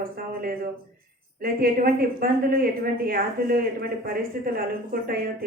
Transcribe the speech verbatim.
వస్తామో లేదో, లేకపోతే ఎటువంటి ఇబ్బందులు, ఎటువంటి వ్యాధులు, ఎటువంటి పరిస్థితులు అలుముకుంటాయో